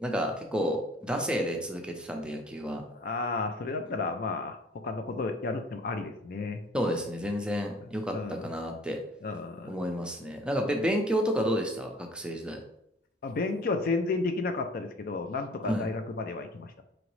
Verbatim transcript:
なんか結構、惰性で続けてたんで、野球は。ああ、それだったら、まあ、他のことをやるってもありですね。そうですね。全然良かったかうん。なってうん。思いますね。なんかべ勉強とかどうでした学生時代？あ、勉強は全然できなかったですけど、なんとか大はい。学までは行きました。